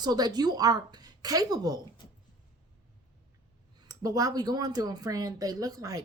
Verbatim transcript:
so that you are capable. But while we're going through them, friend, they look like